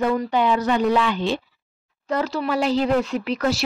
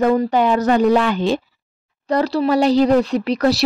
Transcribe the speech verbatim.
जाऊन तयार झालेला आहे. तर तुम्हाला ही रेसिपी कशी